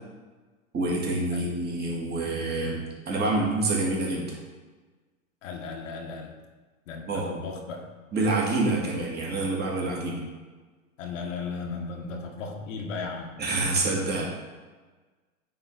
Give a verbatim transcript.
وايه تاني؟ وانا بعمل بيتزا جميله جدا. لا لا لا، ده انت اه، طباخ بقى. بالعجينه كمان، يعني انا اللي بعمل العجينه. لا لا لا، ده ده- ده طباخ تقيل بقى يا عم. صدق.